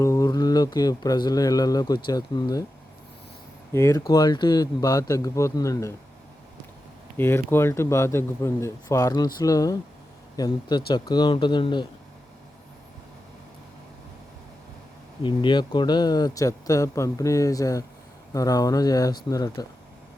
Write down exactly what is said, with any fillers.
ఊర్లోకి ప్రజల ఇళ్లలోకి వచ్చేస్తుంది. ఎయిర్ క్వాలిటీ బాగా తగ్గిపోతుందండి. ఎయిర్ క్వాలిటీ బాగా తగ్గిపోయింది. ఫారెన్స్లో ఎంత చక్కగా ఉంటుందండి. ఇండియాకు కూడా చెత్త పంపిణీ రవాణా చేస్తున్నారట.